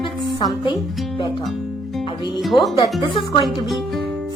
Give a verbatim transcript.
with something better. I really hope that this is going to be